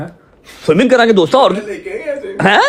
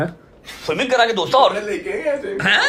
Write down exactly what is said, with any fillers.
swimming करा के दोस्तों और हैं